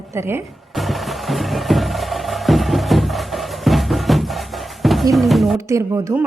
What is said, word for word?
ಇರ್ತಾರೆ. ಇಲ್ಲಿ ನೀವು ನೋಡ್ತಿರ್ಬೋದು